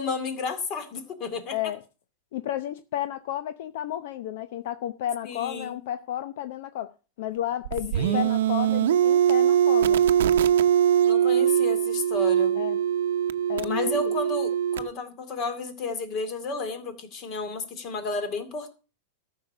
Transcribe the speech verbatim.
Nome engraçado. É. E pra gente, pé na cova é quem tá morrendo, né? Quem tá com o pé na Sim. cova é um pé fora, um pé dentro da cova. Mas lá é de Sim. pé na cova, é de quem pé na cova. Não conhecia essa história. É. É Mas eu, quando, quando eu tava em Portugal, eu visitei as igrejas, eu lembro que tinha umas que tinha uma galera bem importante